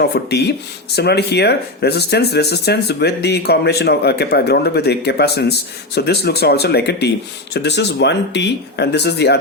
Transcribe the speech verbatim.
of T. Similarly here, resistance, resistance with the combination of uh, grounded with the capacitance. So this looks also like a T. So this is one T and this is the other.